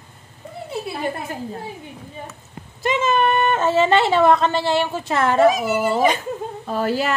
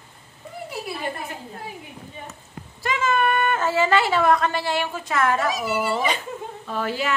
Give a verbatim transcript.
Gigigil niya. Gigigil niya. Tcharan! Ayan na, hinawakan na niya yung kutsara. Oh, oh, yan.